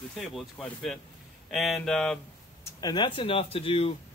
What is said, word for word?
the table. It's quite a bit. And, uh, and that's enough to do